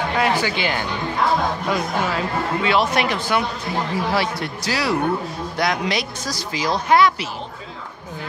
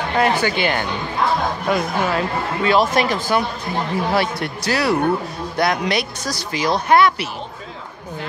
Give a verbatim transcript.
Thanks again. Uh, we all think of something we like to do that makes us feel happy.